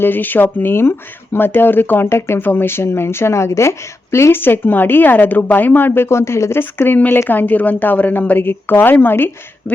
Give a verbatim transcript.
Jewellery shop name ಮತ್ತು ಅವ್ರದ್ದು contact information mention ಆಗಿದೆ. ಪ್ಲೀಸ್ ಚೆಕ್ ಮಾಡಿ. ಯಾರಾದರೂ ಬೈ ಮಾಡಬೇಕು ಅಂತ ಹೇಳಿದ್ರೆ ಸ್ಕ್ರೀನ್ ಮೇಲೆ ಕಾಣ್ತಿರುವಂಥ ಅವರ ನಂಬರಿಗೆ ಕಾಲ್ ಮಾಡಿ